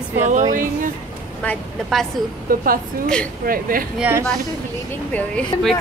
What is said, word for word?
Following my the pasu. The pasu right there. Yeah, the pasu is leading the way.